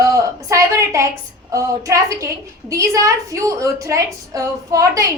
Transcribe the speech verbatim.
uh, cyber attacks, uh, trafficking. These are few uh, threats uh, for the